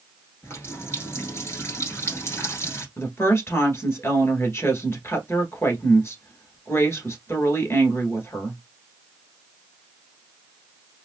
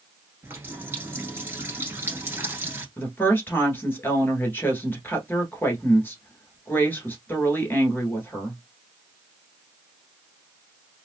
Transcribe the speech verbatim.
For the first time since Eleanor had chosen to cut their acquaintance, Grace was thoroughly angry with her.